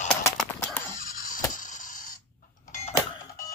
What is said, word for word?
(no speech)